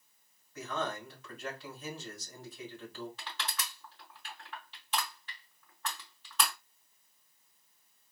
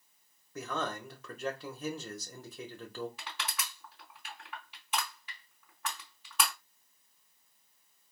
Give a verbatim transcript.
Behind, projecting hinges indicated a door.